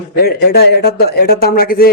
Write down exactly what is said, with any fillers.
এটা এটা এটা তো আমরা কিছু